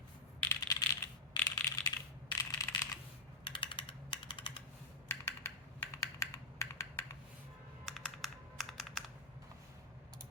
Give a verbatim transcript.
(no speech)